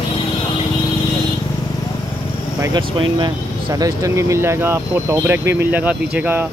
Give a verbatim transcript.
bikers point में side stand भी मिल जाएगा आपको, टॉप रैक भी मिल जाएगा पीछे का